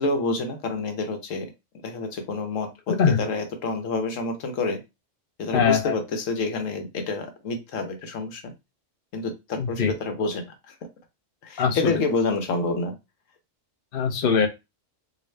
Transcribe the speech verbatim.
কেউ বোঝে না। কারণ এদের হচ্ছে দেখা যাচ্ছে কোন মতপথকে তারা এতটা অন্ধভাবে সমর্থন করে যে তারা হ্যাঁ, বুঝতে হ্যাঁ। পারতেছে যে এখানে এটা মিথ্যা বা এটা সমস্যা। কিন্তু তারপর জি। সেটা তারা বোঝে না। আসলে। এদেরকে বোঝানো সম্ভব না। আসলে।